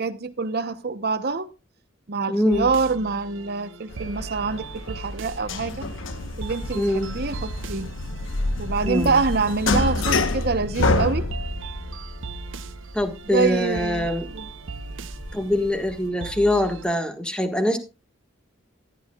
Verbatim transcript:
الحاجات دي كلها فوق بعضها مع إمم. الخيار مع الفلفل مثلًا عندِك فلفل حراق أو حاجة اللي أنتِ إمم. بتحبيه حطيه، وبعدين بقى إمم. هنعمل لها صوص كده لذيذ أوي. طب زي طب ال الخيار ده مش هيبقى ناشف؟